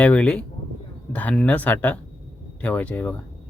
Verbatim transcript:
त्यावेळी धान्य साठा ठेवायचे आहे बघा.